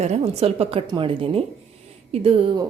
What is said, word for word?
ಒಂದು ಸ್ವಲ್ಪ ಕಟ್ ಮಾಡಿದ್ದೀನಿ. ಇದು